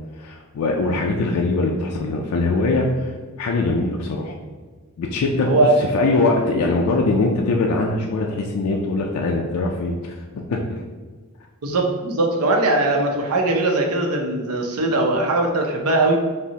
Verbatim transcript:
و- والحاجات الغريبه اللي بتحصل هنا، فالهوايه حاجه جميله بصراحه، بتشدك بص هو في اي وقت، يعني مجرد ان انت تبعد عنها شويه تحس ان هي بتقول لك تعالى انت رايح فين. بالظبط بالظبط كمان، يعني لما تكون حاجه جميله زي كده، زي زي الصيد او حاجه انت بتحبها قوي،